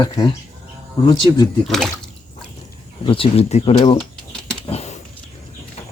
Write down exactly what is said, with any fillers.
রাখে রুচি বৃদ্ধি করে রুচি বৃদ্ধি করে এবং